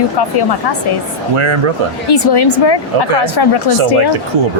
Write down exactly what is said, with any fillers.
Coffee Omakase. Where in Brooklyn? East Williamsburg, okay. Across from Brooklyn so Steel. So like the cool Brooklyn.